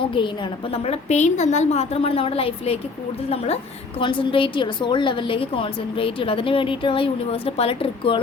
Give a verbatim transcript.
ഗെയിനാണ്. അപ്പോൾ നമ്മളെ പെയിൻ തന്നാൽ മാത്രമാണ് നമ്മുടെ ലൈഫിലേക്ക് കൂടുതൽ നമ്മൾ കോൺസെൻട്രേറ്റ് ചെയ്യുള്ളൂ, സോൾ ലെവലിലേക്ക് കോൺസെൻട്രേറ്റ് ചെയ്യുള്ളൂ. അതിന് വേണ്ടിയിട്ടുള്ള യൂണിവേഴ്സിൻ്റെ പല ട്രിക്കുകളും